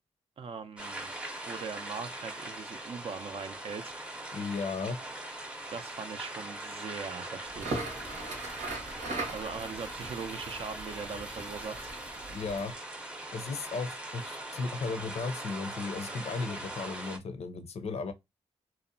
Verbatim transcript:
ähm, wo der Mark halt irgendwie so U-Bahn reinhält. Ja. Das fand ich schon sehr heftig. Also auch dieser psychologische Schaden, den er damit verursacht. Ja. Es ist auch nicht die brutalsten Momente. Es gibt einige brutale Momente in Invincible, aber